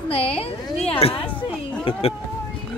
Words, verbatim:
né? Viagem.